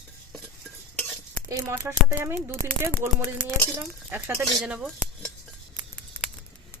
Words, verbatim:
এই মশলার সাথে আমি দু তিনটে গোলমরিচ নিয়েছিলাম, একসাথে ভেজে নেব।